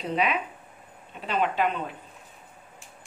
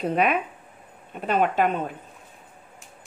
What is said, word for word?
இருக்குங்க. அப்போ தான் ஒட்டாமல் வரும்.